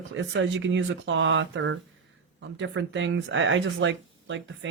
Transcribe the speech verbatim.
it says you can use a cloth or um, different things. I, I just like like the